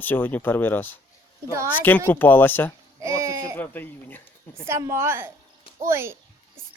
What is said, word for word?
Сьогодні перший раз. Да, з ким сьогодні... купалася? двадцять четвертого июня. Сама. Ой,